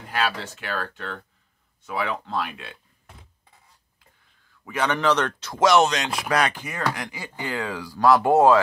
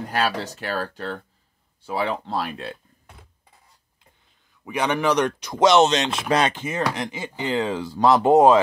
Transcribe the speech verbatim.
have this character, so I don't mind it. We got another twelve inch back here, and it is my boy